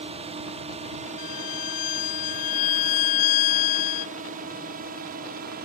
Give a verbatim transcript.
(no speech)